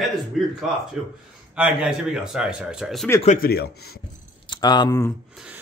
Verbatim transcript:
I had this weird cough too. All right, guys, here we go. Sorry, sorry, sorry. This will be a quick video. Um,